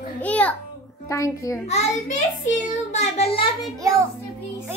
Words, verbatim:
You. Thank you. I'll miss you, my beloved masterpiece.